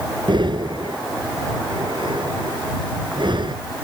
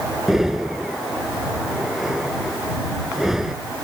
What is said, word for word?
(no speech)